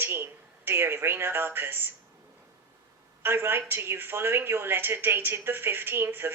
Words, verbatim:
eighteen, Dear Irina Arcus, I write to you following your letter dated the fifteenth of